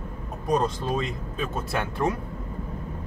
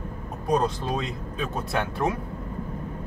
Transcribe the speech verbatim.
a Poroszlói Ökocentrum.